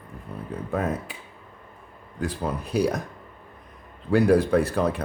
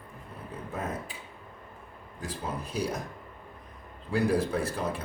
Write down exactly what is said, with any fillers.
If I go back, this one here, Windows-based guide